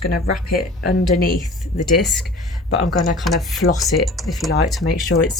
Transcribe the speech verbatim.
going to wrap it underneath the disc, but I'm going to kind of floss it, if you like, to make sure it's